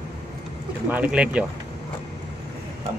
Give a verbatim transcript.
มาเล็กๆอยู่